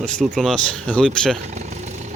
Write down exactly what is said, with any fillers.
Ось тут у нас глибше